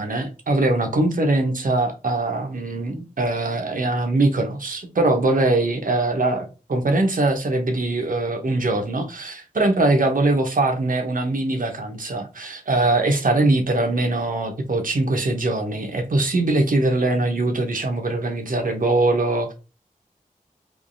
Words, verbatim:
Avrei una conferenza a, mm, eh, a Mykonos, però vorrei, eh, la conferenza sarebbe di eh, un giorno, però in pratica volevo farne una mini vacanza eh, e stare lì per almeno tipo cinque sei giorni. È possibile chiederle un aiuto, diciamo, per organizzare volo?